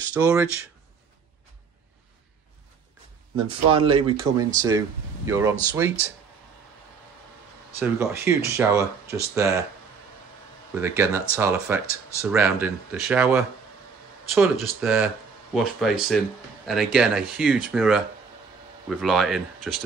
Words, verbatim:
storage. And then finally we come into your ensuite. So we've got a huge shower just there with again that tile effect surrounding the shower. Toilet just there, wash basin, and again a huge mirror with lighting just